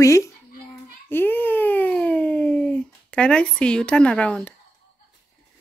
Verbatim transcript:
Yeah. Yay! Can I see you? Turn around.